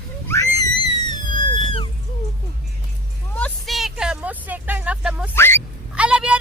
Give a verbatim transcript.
Music! Music! Turn off the music! I love you!